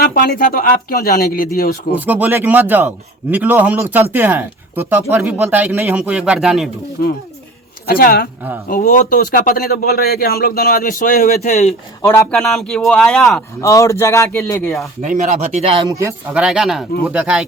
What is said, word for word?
पानी था तो आप क्यों जाने के लिए दिए उसको? उसको बोले कि मत जाओ, निकलो, हम लोग चलते हैं। तो तब पर भी बोलता है कि नहीं, हमको एक बार जाने दो। अच्छा, हाँ। वो तो उसका पत्नी तो बोल रही है कि हम लोग दोनों आदमी सोए हुए थे और आपका नाम की वो आया और जगा के ले गया। नहीं, मेरा भतीजा है मुकेश, अगर आएगा ना तो वो देखा है